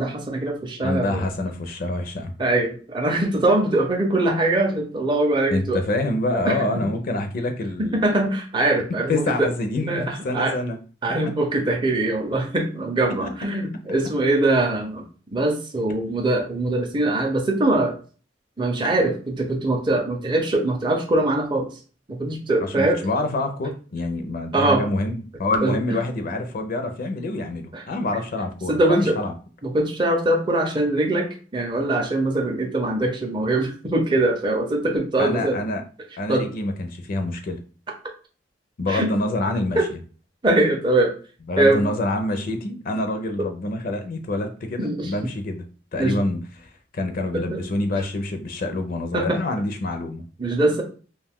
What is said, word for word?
حسنة كده في عندها وشها. حسنة في وشها وحشة. ايوه انا انت طبعا بتبقى فاكر كل حاجة عشان تطلعوا عليك انت بتوع. فاهم بقى، اه انا ممكن احكي لك عارف عارف ممكن التسع ده. سنين في سنة عارف سنة. عارف ممكن تحكي لي ايه والله. انا مجمع اسمه ايه ده. بس ومد- ومدرسين قاعد بس انت ما, ما مش عارف كنت كنت ما بت- ما بتلعبش ما بتلعبش كورة معانا خالص ما كنتش بتبقى عشان ما كنتش فاهم. بعرف العب كورة، يعني ما دي حاجة اه مهم، هو المهم الواحد يبقى عارف هو بيعرف يعمل ايه ويعمله. انا ما بعرفش العب بس كورة انت ما كنتش فمش هلعب. ما كنتش بتعرف تلعب كورة عشان رجلك يعني ولا عشان مثلا انت ما عندكش الموهبة وكده فاهم بس انت كنت طالب انا مثلا. انا انا رجلي ما كانش فيها مشكلة، بغض النظر عن المشي. ايوه تمام. بغض آه، النظر عن مشيتي، انا راجل ربنا خلقني اتولدت كده بمشي كده مش تقريبا. كان كانوا بيلبسوني بقى الشبشب بالشقلوب وانا صغير، انا ما عنديش معلومة. مش ده السبب